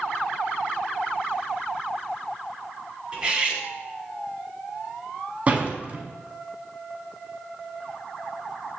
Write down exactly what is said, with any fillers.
(no speech)